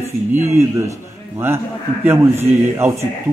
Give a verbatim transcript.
definidas, não é? Em termos de altitude,